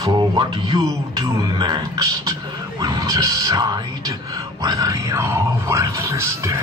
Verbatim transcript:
For what you do next will decide whether you're worth this day.